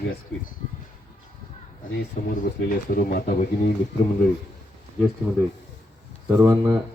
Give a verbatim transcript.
व्यासपीठ आणि समोर बसलेल्या सर्व माता भगिनी मित्रमंडळी ज्येष्ठ मंडळी सर्वांना